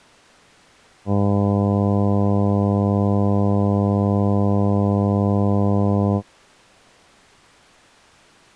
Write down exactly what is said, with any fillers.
(no speech)